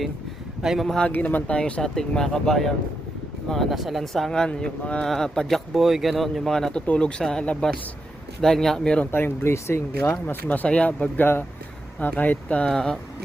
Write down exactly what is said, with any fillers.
ay mamahagi naman tayo sa ating mga kabayang mga nasa lansangan, yung mga pajakboy, gano'n, yung mga natutulog sa labas dahil nga meron tayong blessing, di ba? Mas masaya pag uh, uh, kahit uh,